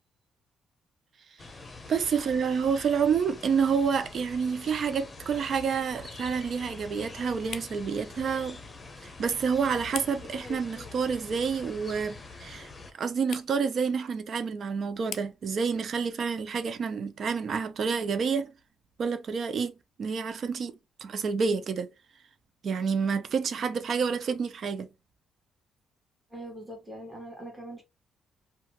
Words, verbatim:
بس في الع- هو في العموم ان هو يعني في حاجات، كل حاجة فعلا ليها ايجابياتها وليها سلبياتها. بس هو على حسب احنا بنختار ازاي، وقصدي نختار ازاي ان احنا نتعامل مع الموضوع ده، ازاي نخلي فعلا الحاجة احنا نتعامل معاها بطريقة ايجابية، ولا بطريقة ايه ان هي عارفة انتي تبقى سلبية كده، يعني ما تفيدش حد في حاجة ولا تفيدني في حاجة. ايوه بالظبط، يعني انا انا كمان